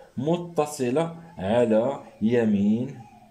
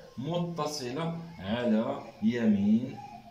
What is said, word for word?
متصلة على يمين